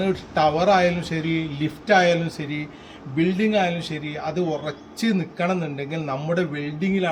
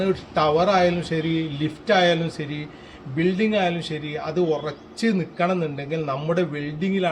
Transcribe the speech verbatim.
tower ആയാലും ശരി, lift ആയാലും ശരി, ബിൽഡിംഗ് ആയാലും ശരി, അത് ഉറച്ച് നിൽക്കണം എന്നുണ്ടെങ്കിൽ നമ്മുടെ ബിൽഡിങ്ങിലാണ്